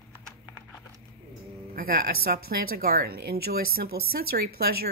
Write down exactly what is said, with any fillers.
I got, I saw Plant a Garden. Enjoy simple sensory pleasure